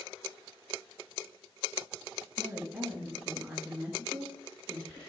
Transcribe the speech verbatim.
Belly, belly, automatically.